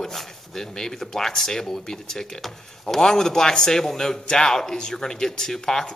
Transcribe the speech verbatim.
enough, then maybe the Black Sable would be the ticket. Along with the Black Sable, no doubt, is you're going to get two pocket